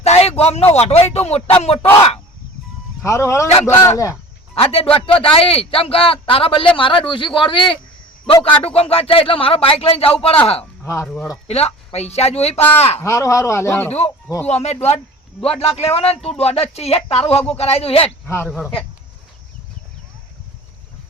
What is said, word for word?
તાઈ ગોમનો વટોય તો મોટા મોટો સારો હળો આ તે દોસ્તો થાય ચમ કે તારા બદલે મારા ડોસી ગોળવી બહુ કાટું કામ કાચ છે એટલે મારો બાઈક લઈને જવું પડે હારું હળો એટલે પૈસા જોઈ પા હારું હારું હાલે કીધું તું અમે દોઢ દોઢ લાખ લેવાના ને તું દોઢ જ છે હેડ તારું હગો કરાવી દઉં હેડ હારું હળો